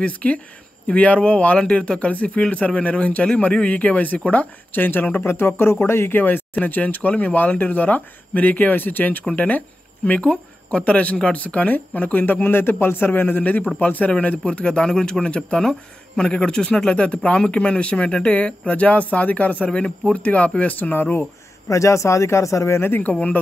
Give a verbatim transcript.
సర్వీస్కి విఆర్ఓ వాలంటీర్తో కలిసి field survey నిర్వహించాలి మరియు ఈకేవైసీ కూడా చేయించాలంటే ప్రతి ఒక్కరూ కూడా ఈకేవైసీని చేయించుకోవాలి. మీ వాలంటీర్ ద్వారా మీరు ఈకేవైసీ చేయించుకుంటేనే మీకు కొత్త రేషన్ కార్డ్స్ కానీ మనకు ఇంతకుముందు అయితే పల్స్ సర్వే అనేది ఉండేది, ఇప్పుడు పల్స్ సర్వే అనేది పూర్తిగా దాని గురించి కూడా నేను చెప్తాను. మనకి ఇక్కడ చూసినట్లయితే అతి ప్రాముఖ్యమైన విషయం ఏంటంటే ప్రజా సాధికార సర్వేని పూర్తిగా ఆపివేస్తున్నారు. ప్రజా సాధికార సర్వే అనేది ఇంకా ఉండదు.